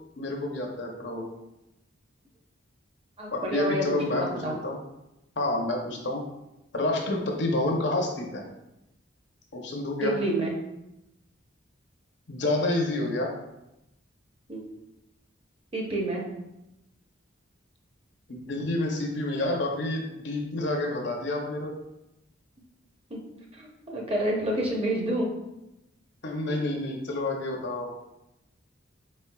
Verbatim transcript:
मेरे को भी आता है थोड़ा बहुत, पर ये भी चलो मैं पूछता हूँ। हाँ मैं पूछता हूँ, राष्ट्रपति भवन कहाँ स्थित है? ऑप्शन दो क्या? दिल्ली में। ज्यादा इजी हो गया। सीपी में। दिल्ली में सीपी में? यार काफी डीप में जाके बता दिया आपने तो। करेक्ट लोकेशन भेज दूं? नहीं नहीं नहीं, चलो आगे बताओ।